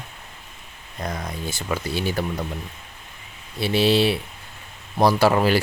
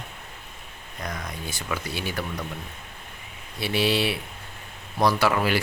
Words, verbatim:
Nah, ini seperti ini teman-teman. Ini motor milik